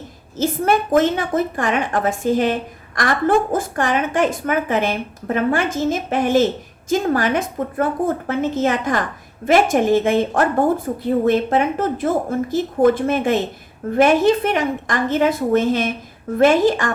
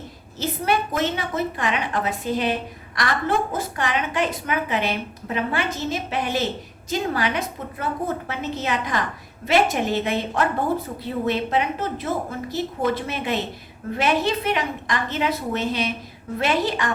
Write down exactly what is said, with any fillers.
इसमें कोई ना कोई कारण अवश्य है। आप लोग उस कारण का स्मरण करें। ब्रह्मा जी ने पहले जिन मानस पुत्रों को उत्पन्न किया था वे चले गए और बहुत सुखी हुए, परंतु जो उनकी खोज में गए वह ही फिर अंगिरस हुए हैं, वह ही आप